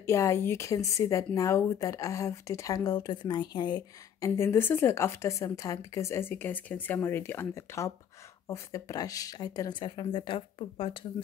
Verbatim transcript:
yeah, you can see that now that I have detangled with my hair. And then this is like after some time, because as you guys can see, I'm already on the top of the brush. I didn't start from the top bottom.